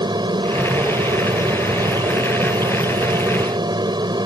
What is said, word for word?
(no speech)